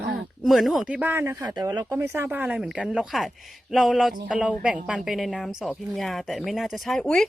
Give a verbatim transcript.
เหมือนของที่บ้านนะคะแต่ว่าเราก็ไม่ทราบว่าอะไรเหมือนกันเราขายเราเราเราแบ่งปันไปในนามสอพิญญาแต่ไม่น่าจะใช่อุ๊ย